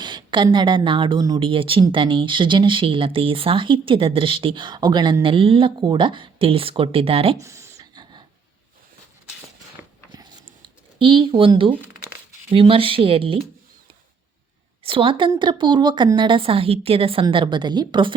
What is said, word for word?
ಕನ್ನಡ ನಾಡು ನುಡಿಯ ಚಿಂತನೆ, ಸೃಜನಶೀಲತೆ, ಸಾಹಿತ್ಯದ ದೃಷ್ಟಿ ಅವುಗಳನ್ನೆಲ್ಲ ಕೂಡ ತಿಳಿಸ್ಕೊಟ್ಟಿದ್ದಾರೆ. ಈ ಒಂದು ವಿಮರ್ಶೆಯಲ್ಲಿ ಸ್ವಾತಂತ್ರ್ಯ ಪೂರ್ವ ಕನ್ನಡ ಸಾಹಿತ್ಯದ ಸಂದರ್ಭದಲ್ಲಿ ಪ್ರೊಫೆ